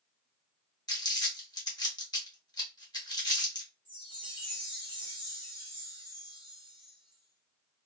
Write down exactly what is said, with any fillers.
(no speech)